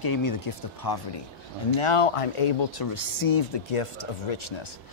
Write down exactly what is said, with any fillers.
gave me the gift of poverty, and now I'm able to receive the gift of richness.